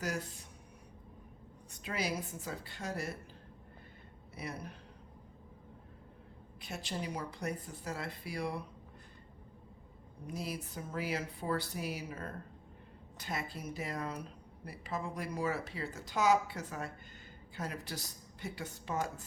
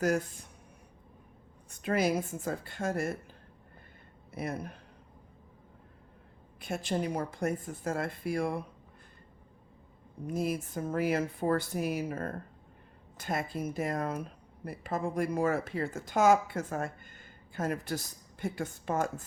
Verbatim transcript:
this string, since I've cut it, and catch any more places that I feel need some reinforcing or tacking down. Probably more up here at the top, because I kind of just picked a spot and